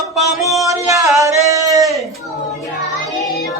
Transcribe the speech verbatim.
Morya रे